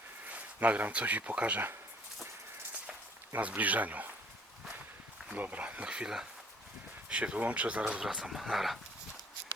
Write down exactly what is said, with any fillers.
nagram coś i pokażę na zbliżeniu. Dobra, na chwilę się wyłączę, zaraz wracam. Nara.